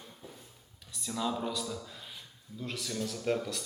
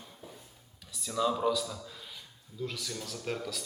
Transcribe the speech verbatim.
Стіна просто дуже сильно затерта.